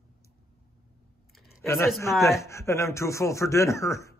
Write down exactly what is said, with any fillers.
This and is I, my... And I'm too full for dinner.